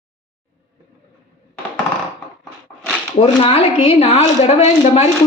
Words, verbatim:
ஒரு நாளைக்கு நாலு தடவை இந்த மாதிரி